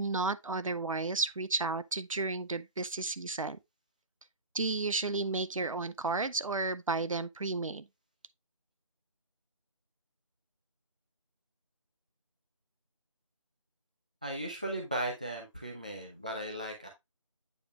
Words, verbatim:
not otherwise reach out to during the busy season? Do you usually make your own cards or buy them pre made? I usually buy them pre-made, but I like